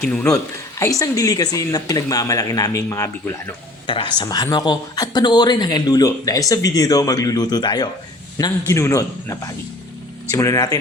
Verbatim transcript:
kinunot ay isang delicacy na pinagmamalaki naming mga Bicolano. Tara, samahan mo ako at panoorin hanggang dulo dahil sa video ito magluluto tayo ng kinunot na pagi. Simulan natin.